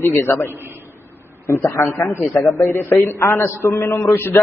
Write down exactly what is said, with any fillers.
دي في زبي امتحان كان كي سقبي فإن آنستم منهم رشدا